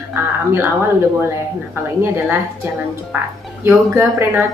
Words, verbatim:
uh, hamil awal udah boleh. Nah kalau ini adalah jalan cepat. Yoga prenatal